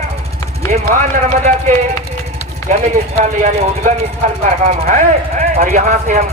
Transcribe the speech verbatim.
ये मां नर्मदा के जन्म स्थल यानी उद्गम स्थल पर हम हैं और यहाँ से हम